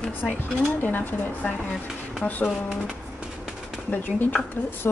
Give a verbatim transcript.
inside here. Then after that I have also the drinking chocolate. So